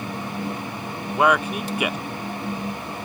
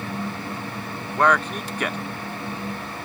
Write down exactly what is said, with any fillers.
Where can you get